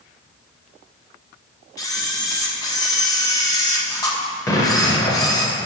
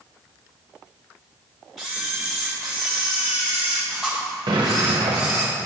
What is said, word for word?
(no speech)